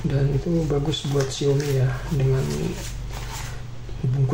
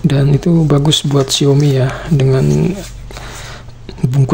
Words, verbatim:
Dan itu bagus buat Xiaomi ya, dengan bungkus